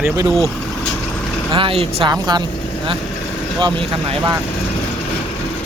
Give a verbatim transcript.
เดี๋ยวไปดูนะอีกสามคันนะว่ามีคันไหนบ้าง